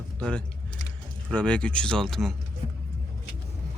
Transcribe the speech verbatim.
Bunları şurada belki üç yüz altı mum.